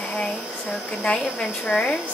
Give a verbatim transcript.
Okay, so good night, adventurers.